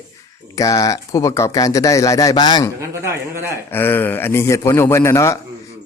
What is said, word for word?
กับผู้ประกอบการจะได้รายได้บ้างอย่างนั้นก็ได้อย่างนั้นก็ได้เอออันนี้เหตุผลของเพิ่นนะเนาะ